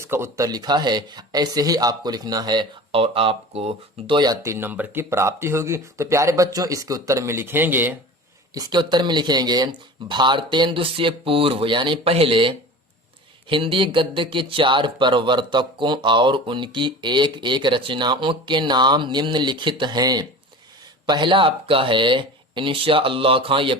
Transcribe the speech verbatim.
इसका उत्तर लिखा है ऐसे ही आपको लिखना है और आपको दो या तीन नंबर की प्राप्ति होगी। तो प्यारे बच्चों, इसके उत्तर में लिखेंगे इसके उत्तर में लिखेंगे भारतेंदु से पूर्व यानी पहले हिंदी गद्य के चार प्रवर्तकों और उनकी एक एक रचनाओं के नाम निम्नलिखित हैं। पहला आपका है इंशाअल्लाह खां, ये